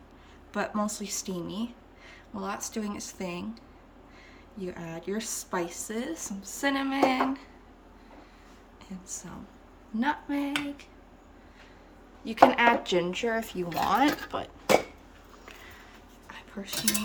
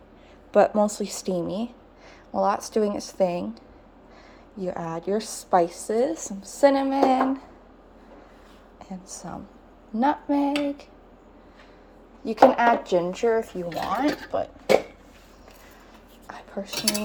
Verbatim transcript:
but mostly steamy. While that's doing its thing, you add your spices, some cinnamon and some nutmeg. You can add ginger if you want, but I personally